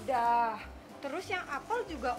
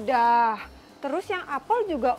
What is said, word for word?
Dah, terus yang apel juga